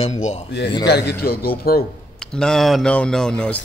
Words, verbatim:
Memoir. Yeah, you, you know? Got to get you a GoPro. No, no, no, no. It's